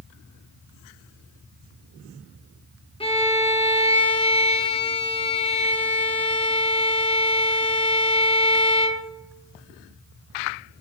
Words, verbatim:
(no speech)